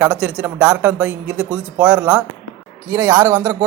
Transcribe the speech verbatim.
கிடச்சிருச்சு. நம்ம டேரெக்டாக வந்து இங்கேருந்து குதிச்சு போயிடலாம். கீழே யாரும் வந்துடக்கூடாது.